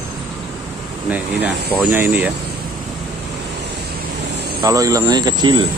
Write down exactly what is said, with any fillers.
Nih ini ya, pohonnya ini ya. Kalau ilangnya kecil.